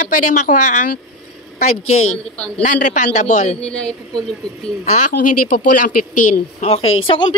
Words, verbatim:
Pwede makuha ang five K. Non-refundable. Kung hindi nila ipupul yung fifteen. Ah, kung hindi pupul ang fifteen. Okay. So,